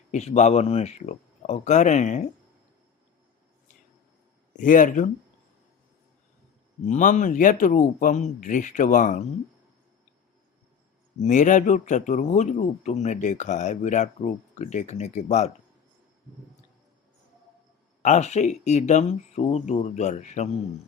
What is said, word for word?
इस बावनवें श्लोक। और कह रहे हैं, हे अर्जुन, मम यत रूपम दृष्टवान, मेरा जो चतुर्भुज रूप तुमने देखा है, विराट रूप देखने के बाद, आसे इदम सुदुर्दर्शम,